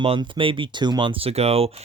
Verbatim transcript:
month, maybe two months ago,